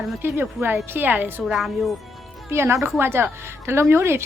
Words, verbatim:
မဖြစ်ဖြစ်ဖူးရတယ်ဖြစ်ရတယ်ဆိုတာမျိုးပြီးတော့နောက်တစ်ခုကကျတော့ဒီလိုမျိုးတွေ